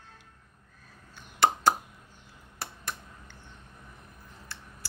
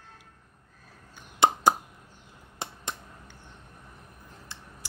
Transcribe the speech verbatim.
(no speech)